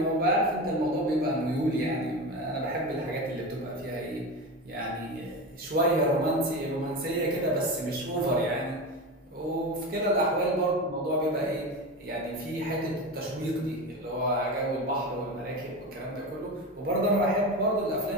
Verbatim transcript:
وبعرف انت الموضوع بيبقى ميول، يعني انا بحب الحاجات اللي بتبقى فيها ايه يعني شويه رومانسي رومانسيه كده بس مش اوفر يعني. وفي كلا الاحوال برضه الموضوع بيبقى ايه يعني في حته التشويق دي اللي هو جو البحر والمراكب والكلام ده كله. وبرضه انا بحب برضه الافلام